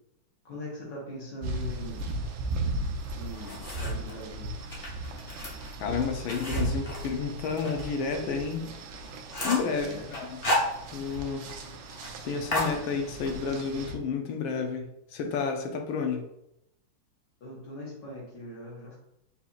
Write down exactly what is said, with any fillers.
Quando é que você tá pensando em... Caramba, sair do Brasil perguntando direta aí em breve. Eu tenho essa meta aí de sair do Brasil muito, muito em breve. Você tá, você tá por onde? Eu tô na Espanha aqui, eu já, já